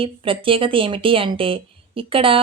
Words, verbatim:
ప్రత్యేకత ఏమిటి అంటే ఇక్కడ